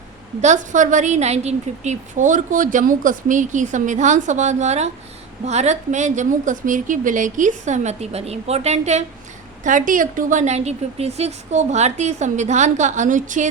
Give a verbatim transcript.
दस फरवरी उन्नीस सौ चौवन को जम्मू कश्मीर की संविधान सभा द्वारा भारत में जम्मू कश्मीर की विलय की सहमति बनी। इम्पोर्टेंट है। तीस अक्टूबर उन्नीस सौ छप्पन को भारतीय संविधान का अनुच्छेद